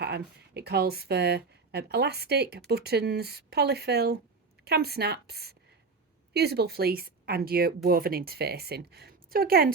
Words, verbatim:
pattern. It calls for um, elastic, buttons, polyfill, cam snaps, fusible fleece and your woven interfacing. So again,